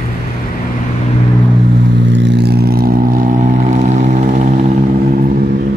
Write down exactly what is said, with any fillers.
(no speech)